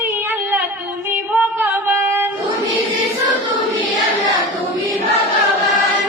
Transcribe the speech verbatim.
আল্লাহ তুমি ভগবান, তুমি যিশু তুমি আল্লাহ তুমি ভগবান।